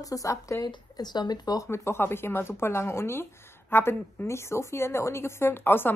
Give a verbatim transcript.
Kurzes Update. Es war Mittwoch. Mittwoch habe ich immer super lange Uni. Habe nicht so viel in der Uni gefilmt, außer